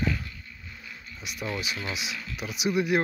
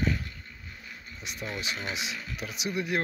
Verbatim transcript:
Осталось у нас торцы доделать.